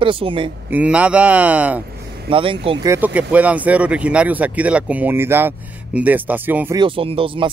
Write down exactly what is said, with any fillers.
presume nada, nada en concreto que puedan ser originarios aquí de la comunidad de Estación Frío. Son dos más